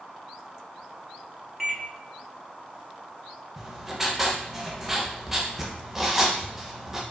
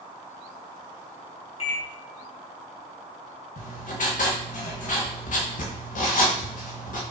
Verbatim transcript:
(no speech)